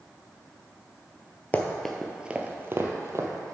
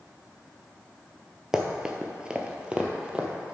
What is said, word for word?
(no speech)